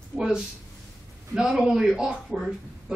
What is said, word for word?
was not only awkward,